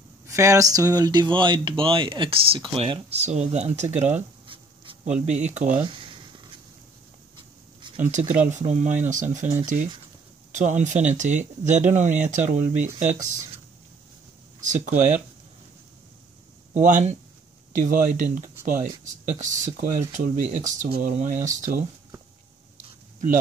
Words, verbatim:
First we will divide by x square, so the integral will be equal integral from minus infinity to infinity. The denominator will be x square, one divided by x squared will be x to the power minus two